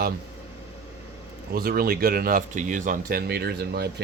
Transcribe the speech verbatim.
Um, wasn't really good enough to use on ten meters in my opinion.